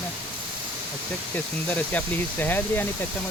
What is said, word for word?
अत्यंत सुंदर अशी आपली ही सह्याद्री आणि त्याच्यामध्ये